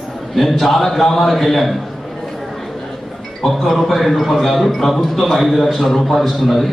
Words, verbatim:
నేను చాలా గ్రామాలకు వెళ్ళాను. ఒక్క రూపాయి రెండు రూపాయలు కాదు, ప్రభుత్వం ఐదు లక్షల రూపాయలు ఇస్తున్నది.